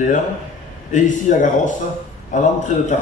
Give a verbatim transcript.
Et ici à Garros, à l'entrée de Tarbes.